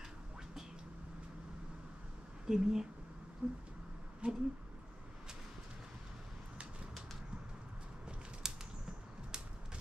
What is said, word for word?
Hadi Mia. Hadi.